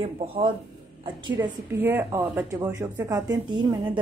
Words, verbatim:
ये बहुत अच्छी रेसिपी है और बच्चे बहुत शौक से खाते हैं। तीन मैंने